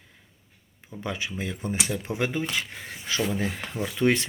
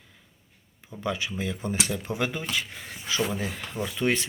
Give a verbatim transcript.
Побачимо, як вони себе поведуть, що вони вартуються.